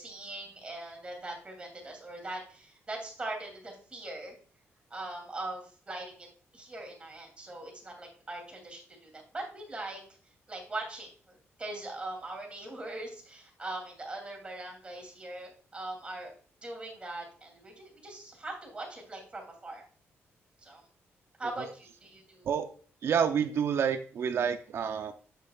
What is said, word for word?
seeing, and that, that prevented us, or that that started the fear um, of lighting it here in our end. So it's not like our tradition to do that, but we like like watching, because um, our neighbors um, in the other barangays here um, are doing that, and we just, we just have to watch it like from afar. So how about you? Do you do? Oh, yeah, we do like we like uh